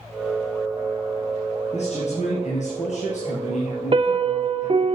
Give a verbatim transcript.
This gentleman and his Ford Ships company have been